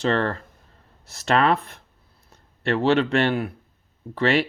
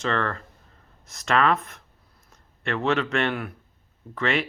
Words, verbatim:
Sir Staff. It would have been great